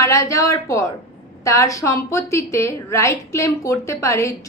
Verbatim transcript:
মারা যাওয়ার পর তার সম্পত্তিতে রাইট ক্লেম করতে পারে